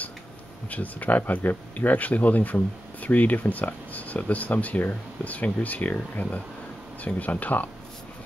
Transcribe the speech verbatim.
which is the tripod grip, you're actually holding from three different sides. So this thumb's here, this finger's here, and the this finger's on top.